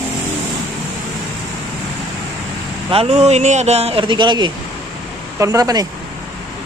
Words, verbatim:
Lalu ini ada R tiga lagi. Tahun berapa nih?